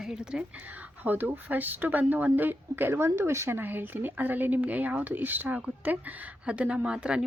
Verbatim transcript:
ಹೇಳಿದ್ರೆ ಹೌದು, ಫಸ್ಟು ಬಂದು ಒಂದು ಕೆಲವೊಂದು ವಿಷಯನ ಹೇಳ್ತೀನಿ, ಅದರಲ್ಲಿ ನಿಮಗೆ ಯಾವುದು ಇಷ್ಟ ಆಗುತ್ತೆ ಅದನ್ನು ಮಾತ್ರ ನೀವು